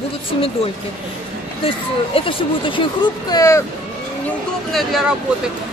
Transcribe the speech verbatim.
Будут семидольки. То есть это все будет очень хрупкое, неудобное для работы.